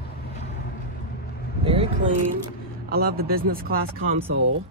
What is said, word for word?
Very clean. I love the business class console.